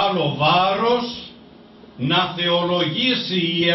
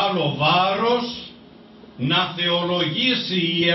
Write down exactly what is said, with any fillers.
άλλο βάρος να θεολογήσει η